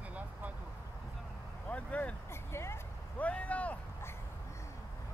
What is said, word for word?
last part. Right there. Yeah. Bueno.